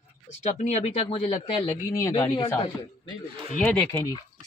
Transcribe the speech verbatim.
Stepney अभी तक मुझे लगता है लगी नहीं है गाड़ी के साथ। ये देखें जी